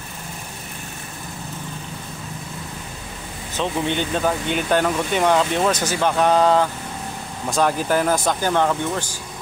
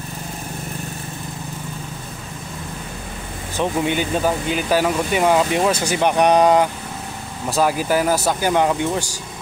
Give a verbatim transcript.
So gumilid na tayo, gilid tayo ng konti mga ka-viewers kasi baka masagi tayo na sakya mga ka-viewers.